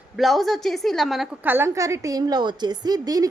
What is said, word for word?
blouse వచ్చేసి ఇలా మనకు కలంకారీ టీంలో వచ్చేసి దీనికి